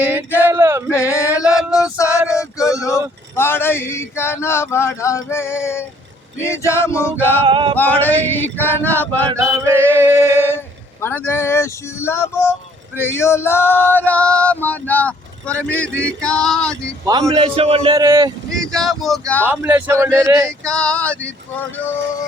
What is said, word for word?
జల మేళలు సరుకులు పడై కనబడవే నిజముగా పడై కనబడవే పరదేశులము ప్రియులారా మన పరమిది కాది బాంబులేసే వాళ్ళేరే నిజముగా బాంబులేసే వాళ్ళేరే కాది పొడు